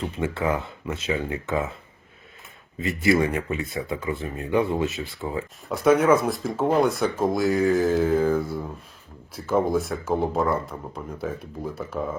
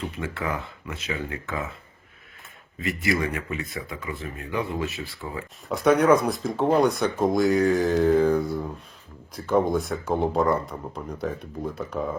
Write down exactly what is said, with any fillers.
заступника начальника відділення поліції, так розумію, да, Золочівського. Останній раз ми спілкувалися, коли цікавилися колаборантами. Пам'ятаєте, була така